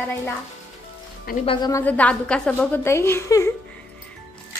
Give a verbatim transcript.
करायला. आणि बघा माझा दादू कसा बघतोय.